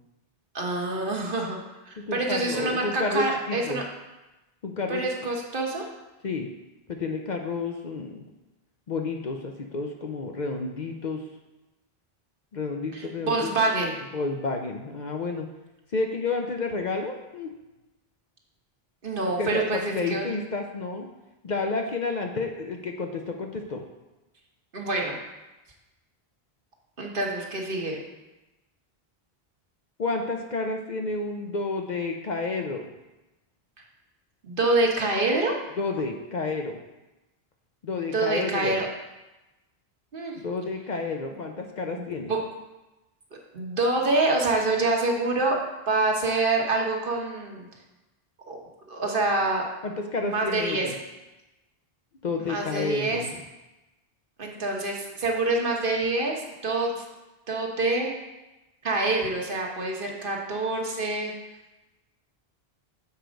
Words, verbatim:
Ah, Eso es pero entonces es carro, una eso es marca carro cara, es una, chiquito. Un pero carro, es costoso. sí, pues tiene carros mm, bonitos, así todos como redonditos, redonditos, redonditos. Volkswagen. Volkswagen. Ah, bueno. Sí, de que yo antes le regalo, mm, para No, que pero pues es repasé que, pistas, ¿no? Dale aquí en adelante, el que contestó, contestó. bueno, entonces, ¿qué sigue? ¿Cuántas caras tiene un dodecaedro? ¿Dodecaedro? Dodecaedro. Dodecaedro. Dodecaedro. Mm, Dodecaedro. ¿Cuántas caras tiene? bo- Dode, o sea, eso ya seguro va a ser algo con, o, o sea, ¿Cuántas caras más de tiene diez. eso? Más de Dodecaedro. diez. Entonces, seguro es más de diez. Dos, dodecaedro, o sea, puede ser catorce.